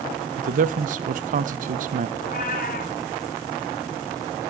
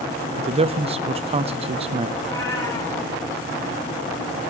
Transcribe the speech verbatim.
The difference which constitutes man.